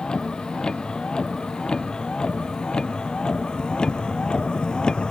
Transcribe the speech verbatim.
(no speech)